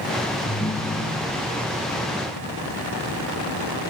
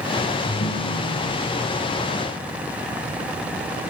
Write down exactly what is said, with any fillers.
(no speech)